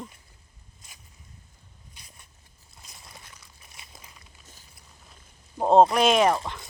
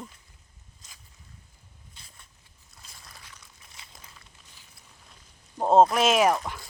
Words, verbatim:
บ่ออกแล้ว